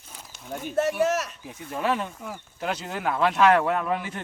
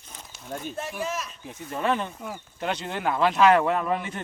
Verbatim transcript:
દાદાજી પેસી જળે ને તને સીધું નાવાનું થાય હોય હાલવાનું નહીં